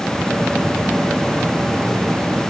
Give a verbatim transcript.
(no speech)